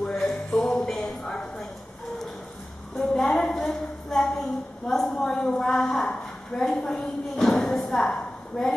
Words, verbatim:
Where boom bands are playing. With banner flip flapping, once more you'll ride high, ready for anything in the sky. Ready